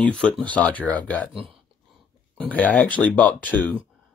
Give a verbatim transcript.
new foot massager I've gotten. Okay, I actually bought two.